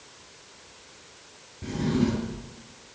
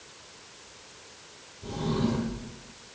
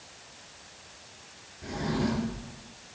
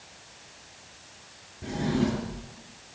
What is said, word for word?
(no speech)